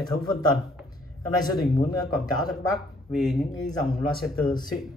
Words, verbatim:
hệ thống phân tần. Hôm nay Sơn Đình muốn quảng cáo cho các bác về những cái dòng loa center xịn